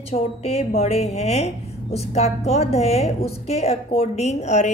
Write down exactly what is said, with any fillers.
छोटे बड़े हैं, उसका कद है, उसके अकॉर्डिंग अरेंज